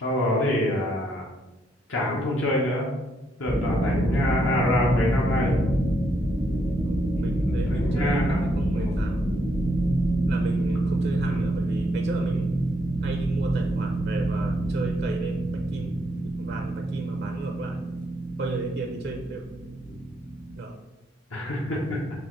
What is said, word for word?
Sau đó để à, chán không chơi nữa, tưởng là đánh à, Ả Rập mấy năm nay. Mình đấy mình chơi năm hai không một tám là mình không chơi ham nữa, bởi vì ngày trước là mình hay đi mua tài khoản về và chơi cày đến bạch kim, vàng bạch kim mà bán ngược lại, coi như lấy tiền đi chơi đều được.